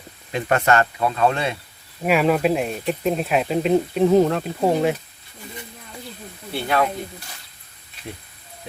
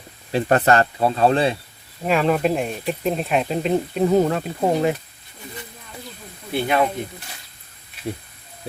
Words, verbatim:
เป็นปราสาทของเขาเลยงามเนาะเป็นไอ้เป็นเป็นไข่ๆเป็นเป็นเป็นหูเนาะเป็นโพรงเลยกี่เงากี่